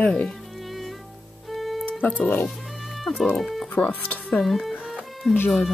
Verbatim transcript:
Hey, that's a little, that's a little crust thing. Enjoy that.